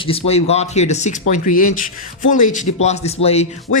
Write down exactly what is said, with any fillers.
display. We got here the six point three inch Full H D Plus display with